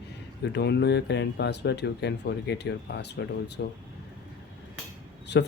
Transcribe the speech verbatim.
you don't know your current password, you can forget your password also. So